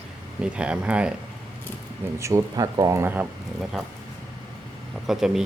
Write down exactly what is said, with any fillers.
มีแถมให้หนึ่งชุดผ้ากองนะครับเห็นไหมครับแล้วก็จะมี